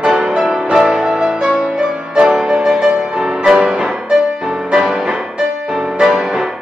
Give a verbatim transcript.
(no speech)